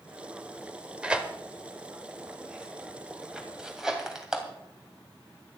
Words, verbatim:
(no speech)